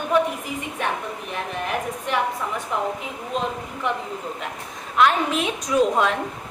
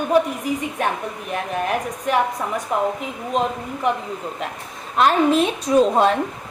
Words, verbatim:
बहुत इजी सी एग्जाम्पल दिया गया है जिससे आप समझ पाओ कि हु और हुम कब यूज़ होता है। I met Rohan